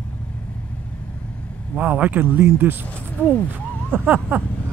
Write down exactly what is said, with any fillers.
Wow, I can lean this. Whoa.